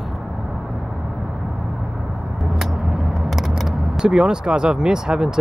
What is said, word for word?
To be honest guys, I've missed having to